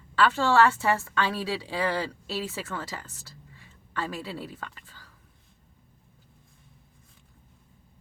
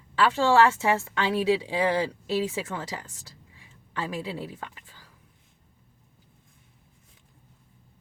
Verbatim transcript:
After the last test, I needed an eighty-six on the test. I made an eighty-five.